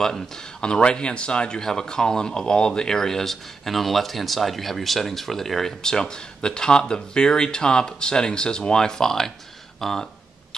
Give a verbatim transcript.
button. On the right hand side you have a column of all of the areas, and on the left hand side you have your settings for that area. So the top, the very top setting says Wi-Fi. Uh,